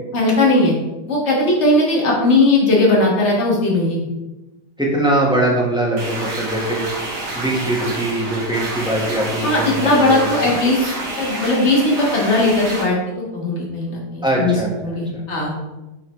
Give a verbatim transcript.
फैलता नहीं है। वो कहते नहीं कहीं न कहीं अपनी ही एक जगह बनाता रहता है उसी में ही। कितना बड़ा गमला लगभग मतलब जैसे बीस लीटर की जो पेंट की बाल्टी आती है हाँ, इतना बड़ा तो एटलीस्ट मतलब बीस नहीं मैं पंद्रह लीटर क्वांटिटी तो कहूँगी कहीं न कहीं, उन्नीस अच्छा, अच्छा, कहूँगी। अच्छा। हाँ।